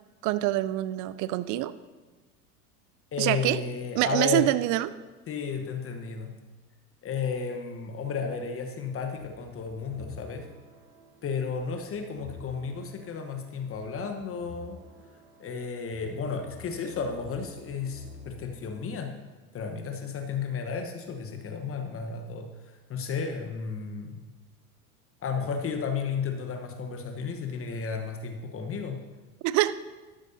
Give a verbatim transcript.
con todo el mundo que contigo. O sea, ¿qué? Eh, ¿Me, a me has ver, entendido, no? sí, te he entendido. Em, hombre, a ver, ella es simpática con todo el mundo, ¿sabes? Pero no sé, como que conmigo se queda más tiempo hablando. Eh, bueno, es que es eso, a lo mejor es, es percepción mía, pero a mí la sensación que me da es eso, que se queda más, más rato. No sé, mm, a lo mejor es que yo también le intento dar más conversación y se tiene que quedar más tiempo conmigo.